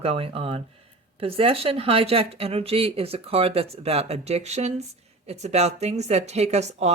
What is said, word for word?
going on. Possession, hijacked energy, is a card that's about addictions. It's about things that take us off